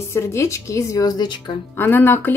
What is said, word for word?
сердечки и звездочка. А на наклейке